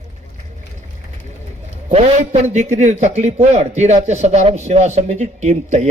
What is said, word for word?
કોઈ પણ દીકરીની તકલીફ હોય અડધી રાતે સદારામ સેવા સમિતિ ટીમ તૈયાર